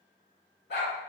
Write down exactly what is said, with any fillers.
(no speech)